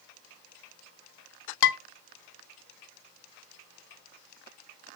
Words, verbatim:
(no speech)